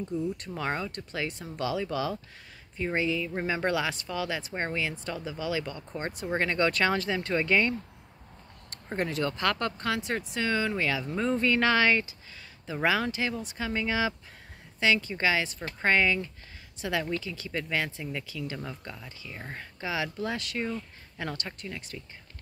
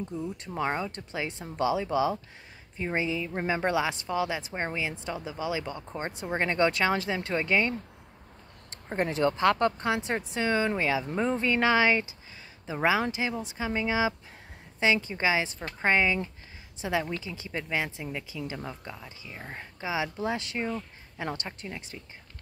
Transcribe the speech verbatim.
tomorrow to play some volleyball. If you re remember last fall, that's where we installed the volleyball court. So we're going to go challenge them to a game. We're going to do a pop-up concert soon. We have movie night. The round table's coming up. Thank you guys for praying so that we can keep advancing the kingdom of God here. God bless you, and I'll talk to you next week.